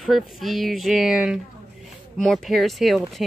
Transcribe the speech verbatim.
Perfusion, more Paris Hilton.